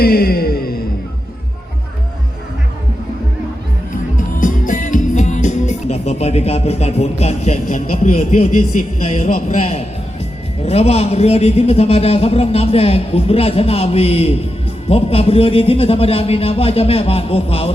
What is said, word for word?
ดับต่อไปเป็นการประกาศผลการแข่งขันกับเรือเที่ยวที่สิบในรอบแรกระหว่างเรือดีที่ไม่ธรรมดาครับร่องน้ำแดงขุนราชนาวีพบกับเรือดีที่ไม่ธรรมดามีนามว่าเจ้าแม่ผ่านโบขาว